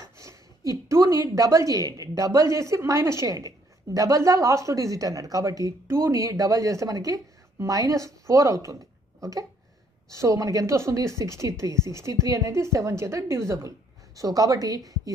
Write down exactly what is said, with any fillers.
ఈ టూని డబల్ చేయండి, డబల్ చేసి మైనస్ చేయండి. డబల్ ద లాస్ట్ డిజిట్ అన్నాడు కాబట్టి టూని డబల్ చేస్తే మనకి మైనస్ ఫోర్ అవుతుంది. ఓకే, సో మనకి ఎంత వస్తుంది? Sixty three. సిక్స్టీ త్రీ అనేది సెవెన్ చేత డివిజబుల్. సో కాబట్టి ఈ